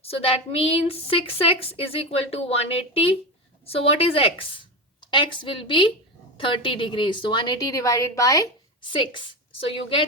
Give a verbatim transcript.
So that means six x is equal to one hundred eighty. So what is x? X will be thirty degrees. So one hundred eighty divided by six. So you get